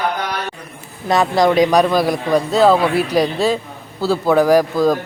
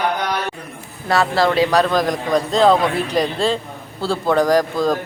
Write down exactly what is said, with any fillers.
நாத்தனாருடைய மருமகளுக்கு வந்து அவங்க வீட்டில் இருந்து புது புடவை பு